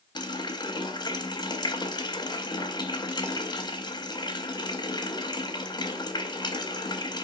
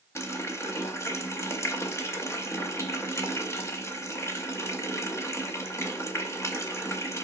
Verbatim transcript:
(no speech)